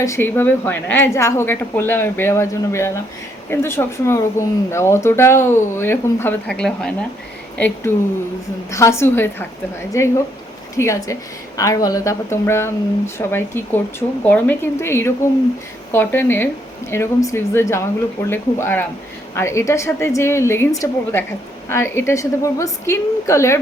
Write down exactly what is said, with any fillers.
সেইভাবে হয় না। হ্যাঁ যা হোক একটা পড়লে আমি বেরোবার জন্য বেরালাম, কিন্তু সবসময় ওরকম অতটাও এরকমভাবে থাকলে হয় না, একটু ধাসু হয়ে থাকতে হয়। যাই হোক ঠিক আছে। আর বলো তারপর তোমরা সবাই কি করছো? গরমে কিন্তু এইরকম কটনের এরকম স্লিভসের জামাগুলো পরলে খুব আরাম। আর এটার সাথে যে লেগিংসটা পরবো দেখা, আর এটার সাথে পরবো স্কিন কালার